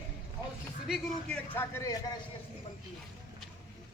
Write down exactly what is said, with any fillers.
और श्री गुरु की रक्षा करे। अगर ऐसी ऐसी बनती है